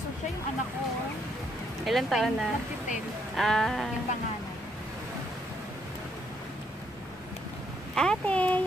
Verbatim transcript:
So, siya yung anak ko. Ilan taon na? ten. Ah. Yung panganay. Ate!